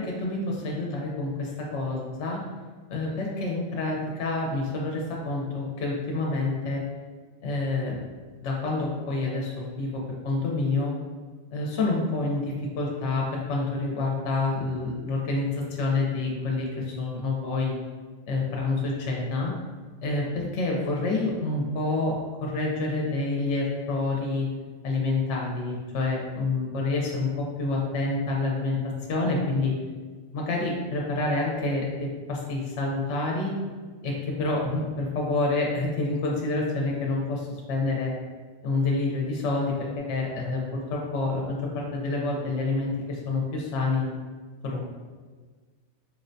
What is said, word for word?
che tu mi possa aiutare con questa cosa, uhm, perché in pratica mi sono resa conto che ultimamente, ehm, da quando poi adesso vivo per conto mio, ehm, sono un po' in difficoltà per quanto riguarda l l'organizzazione di quelli che sono poi, ehm, pranzo e cena, ehm, perché vorrei un po' correggere degli errori alimentari, cioè, mhmm, vorrei essere un po' più attenta all'alimentazione, quindi magari preparare anche dei pasti salutari e che però, mhmm, per favore, eh, tieni in considerazione che non posso spendere un delirio di soldi perché, ehm, purtroppo la maggior parte delle volte gli alimenti che sono più sani sono